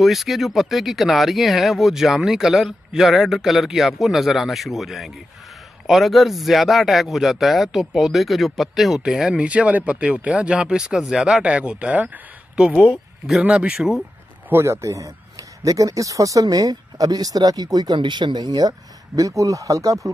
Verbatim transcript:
तो इसके जो पत्ते की किनारियाँ हैं वो जामनी कलर या रेड कलर की आपको नज़र आना शुरू हो जाएंगी। और अगर ज़्यादा अटैक हो जाता है तो पौधे के जो पत्ते होते हैं, नीचे वाले पत्ते होते हैं, जहाँ पे इसका ज़्यादा अटैक होता है तो वो गिरना भी शुरू हो जाते हैं। लेकिन इस फसल में अभी इस तरह की कोई कंडीशन नहीं है, बिल्कुल हल्का फुल्का